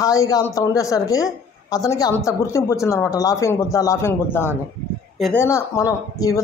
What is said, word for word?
హాయిగా అంత ఉండేసరికి అతనికి అంత గుర్తింపు వచ్చిందనమాట, లాఫింగ్ బుద్ధ లాఫింగ్ బుద్ధ అని. ఏదైనా మనం ఈ